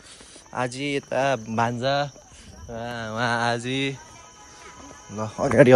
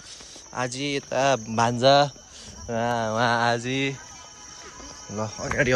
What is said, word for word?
आजी यता भान्जा उहाँ आजी ल अगाडि